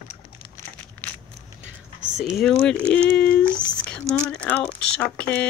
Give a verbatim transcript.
See who it is. Come on out, Shopkins.